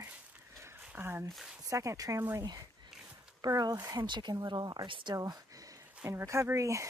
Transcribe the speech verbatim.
Um, second Tramley, Burl, and Chicken Little are still in recovery.